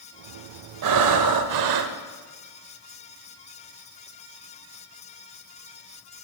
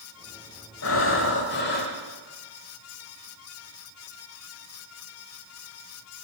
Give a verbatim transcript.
(no speech)